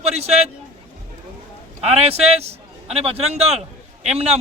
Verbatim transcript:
પરિષદ, આરએસએસ અને બજરંગ દળ એમના